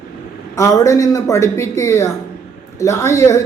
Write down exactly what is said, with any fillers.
അവിടെ നിന്ന് പഠിപ്പിക്കുകയാണ്. ലാ